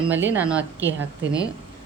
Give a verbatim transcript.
ಟೈಮಲ್ಲಿ ನಾನು ಅಕ್ಕಿ ಹಾಕ್ತೀನಿ.